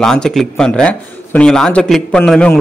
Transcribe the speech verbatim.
லான்ச்சை click பண்ணுறேன். So நீங்கள் லான்ச்சை click பண்ணதுமே உங்களுக்கு